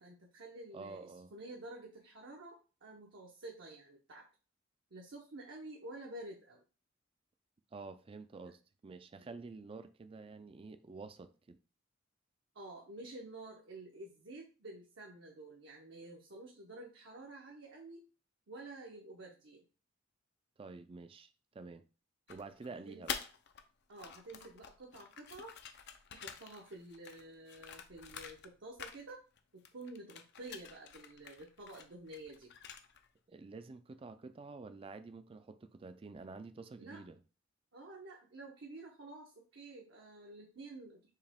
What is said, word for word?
فأنت تخلّي ال آه، آه. السخونية درجة الحرارة آآ متوسطة يعني بتاعته، لا سخن أوي ولا بارد أوي. آه، فهمت قصدِك، ماشي، هاخلّي النار كده يعني إيه، وسط كده. آه، مش النار ال الزيت بالسمنة دول، يعني ما يوصلوش لدرجة حرارة عالية أوي ولا يبقوا باردين. طيب ماشي، تمام، وبعد كده أقليها هتمسك بقى. آه، هتمسك بقى قطعة، قطعة تحطها في ال في ال في الطاسة كده وتكون متغطية بقى بال بالطبقة الدهنية دي. لازم قطعة، قطعة والّا عادي ممكن أحط قطعتين؟ أنا عندي طاسة لأ، كبيرة. آه، لأ، لو كبيرة خلاص أوكي، يبقى الاتنين